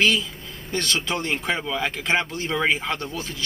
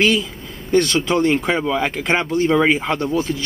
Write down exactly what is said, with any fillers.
B. This is totally incredible. I cannot believe already how the voltage